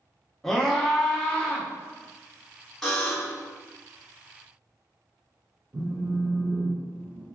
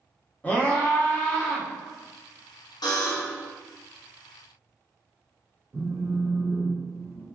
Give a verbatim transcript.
(no speech)